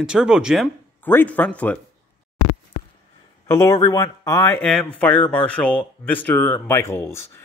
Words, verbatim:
In Turbo Jim, great front flip. Hello everyone, I am Fire Marshal Mister Michaels.